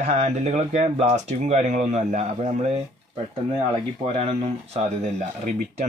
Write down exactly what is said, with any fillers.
ഹാൻഡിലുകളൊക്കെ പ്ലാസ്റ്റിക്കും കാര്യങ്ങളൊന്നും അല്ല, അപ്പോൾ നമ്മൾ പെട്ടെന്ന് ഇളകി പോരാനൊന്നും സാധ്യതയില്ല. റിബിറ്റ്